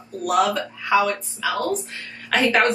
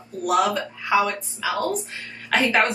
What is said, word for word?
love how it smells. I think that was